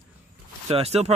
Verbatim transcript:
So I still probably